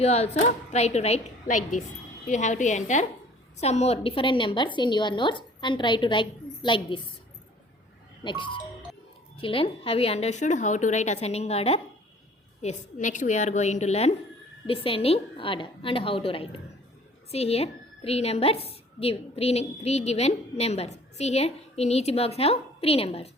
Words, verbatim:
You also try to write like this. You have to enter some more different numbers in your notes and try to write like this. Next. Children, have you understood how to write ascending order? Yes. Next we are going to learn descending order and how to write. See here, three numbers, give three, three given numbers. See here, in each box have three numbers.